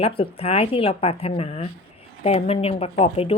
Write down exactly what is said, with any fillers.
รับสุดท้ายที่เราปรารถนาแต่มันยังประกอบไปด้วย